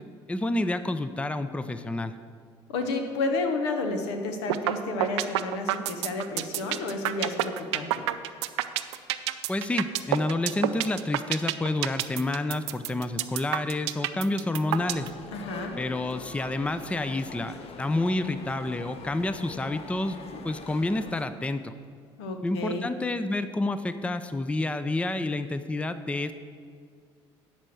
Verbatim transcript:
Es buena idea consultar a un profesional. Oye, ¿y puede un adolescente estar triste varias semanas sin que sea depresión o eso ya es preocupante? Pues sí, en adolescentes la tristeza puede durar semanas por temas escolares o cambios hormonales, Ajá. pero si además se aísla, está muy irritable o cambia sus hábitos, pues conviene estar atento. Lo Ok. importante es ver cómo afecta su día a día y la intensidad de